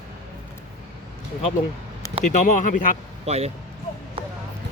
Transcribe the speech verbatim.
ท็อปลงติด normal ห้ามพิทักษ์ปล่อยเลย